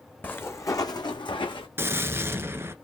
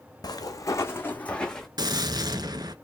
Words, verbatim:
(no speech)